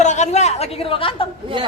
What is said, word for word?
Gerakan gua lagi ngerubah kantong. Iya.